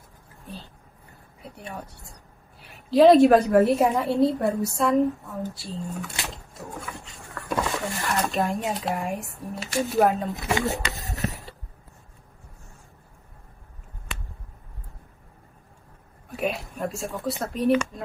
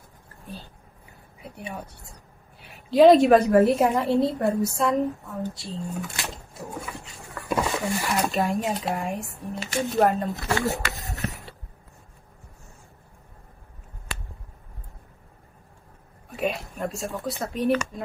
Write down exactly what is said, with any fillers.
Nih, retinol teaser. Dia lagi bagi-bagi karena ini barusan launching gitu. Dan harganya guys, ini tuh dua ratus enam puluh. Oke, nggak bisa fokus tapi ini